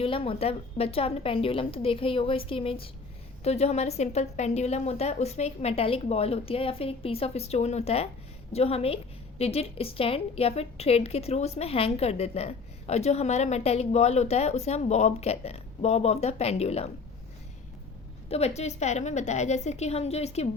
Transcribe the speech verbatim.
Pendulum होता है, बच्चों आपने पेंडुलम तो देखा ही होगा इसकी इमेज। तो जो हमारा सिंपल पेंडुलम होता है उसमें एक मेटालिक बॉल होती है या फिर एक पीस ऑफ स्टोन होता है जो हम एक रिजिड स्टैंड या फिर थ्रेड के थ्रू उसमें हैंग कर देते हैं, और जो हमारा मेटालिक बॉल होता है उसे हम बॉब कहते हैं, बॉब ऑफ द पेंडुलम। तो बच्चों इस पैरा में बताया जैसे कि हम जो इसकी